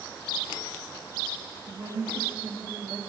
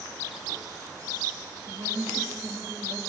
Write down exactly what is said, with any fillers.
One system,